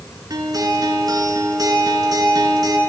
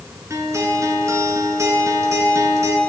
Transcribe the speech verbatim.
(no speech)